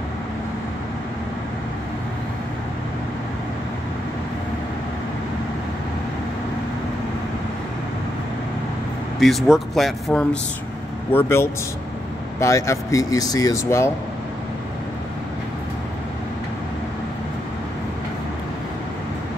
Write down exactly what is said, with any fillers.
These work platforms were built by F P E C as well.